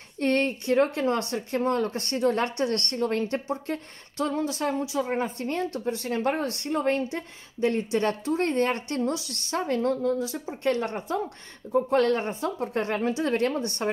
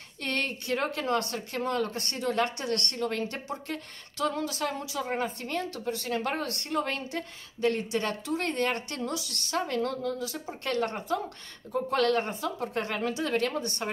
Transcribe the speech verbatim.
Y quiero que nos acerquemos a lo que ha sido el arte del siglo veinte, porque todo el mundo sabe mucho del Renacimiento, pero sin embargo del siglo veinte, de literatura y de arte, no se sabe, no, no, no sé por qué es la razón, cuál es la razón, porque realmente deberíamos de saber